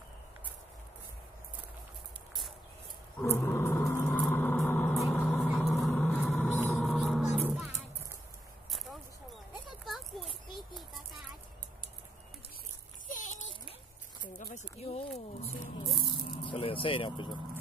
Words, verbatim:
see on ka vesi, joo, see. seal ei ole seeni hoopis või?